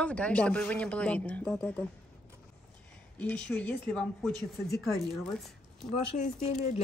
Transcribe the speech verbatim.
Да, и да. чтобы его не было да, видно. Да, да, да. И еще, если вам хочется декорировать ваши изделия, для